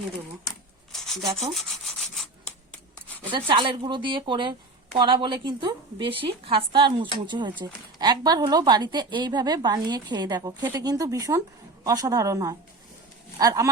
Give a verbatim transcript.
দিয়ে দেবো। দেখো এটা চালের গুঁড়ো দিয়ে করে করা বলে কিন্তু বেশি খাস্তা আর মুচমুচে হয়েছে। একবার হলো বাড়িতে এইভাবে বানিয়ে খেয়ে দেখো, খেতে কিন্তু ভীষণ অসাধারণ হয়। আর আমার